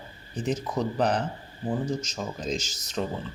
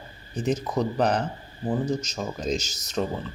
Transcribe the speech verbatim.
ঈদের খুতবা মনোযোগ সহকারে শ্রবণ